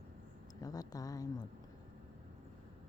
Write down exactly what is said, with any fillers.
แล้วก็ตายหมด